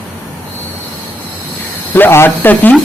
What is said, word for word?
তাহলে আরটা কি